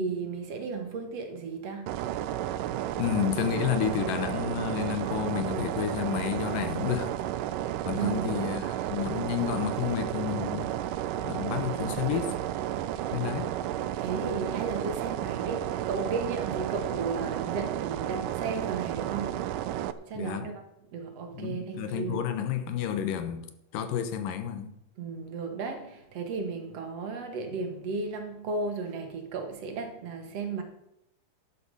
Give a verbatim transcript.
Thì mình sẽ đi bằng phương tiện gì ta? Ừ, tôi nghĩ là đi từ Đà Nẵng lên Lăng Cô mình có thể thuê xe máy cho rẻ cũng được. Còn không thì uh, nhanh gọn mà không mệt thì mình uh, bắt một chuyến xe buýt. Đấy. Thế thì hay là thuê xe máy đi. Cậu có kinh nghiệm thì cậu uh, nhận đặt xe vào này được không? Xe Được. máy được không? Được, ok, Ừ. Ở thank thành phố Đà you. Nẵng này có nhiều địa điểm cho thuê xe máy mà. Ừ, được đấy. Thế thì mình có địa điểm đi Lăng Cô rồi này, thì cậu sẽ đặt à, xe máy